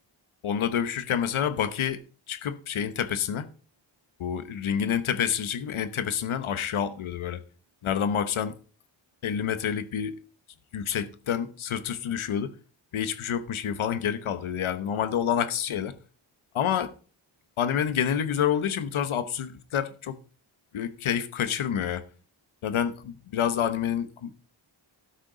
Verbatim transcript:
Onunla dövüşürken mesela Baki çıkıp şeyin tepesine, bu ringin en tepesine çıkıp en tepesinden aşağı atlıyordu böyle. Nereden baksan elli metrelik bir yükseklikten sırt üstü düşüyordu. Ve hiçbir şey yokmuş gibi falan geri kaldırıyordu. Yani normalde olan aksi şeyler. Ama animenin geneli güzel olduğu için bu tarz absürtlükler çok e, keyif kaçırmıyor ya. Zaten biraz da animenin